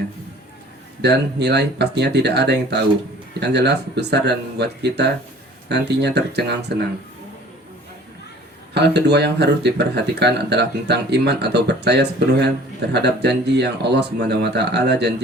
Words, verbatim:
dan nilai pastinya tidak ada yang tahu. Yang jelas besar dan membuat kita nantinya tercengang senang. Hal kedua yang harus diperhatikan adalah tentang iman atau percaya sepenuhnya terhadap janji yang Allah subhanahu wa taala janji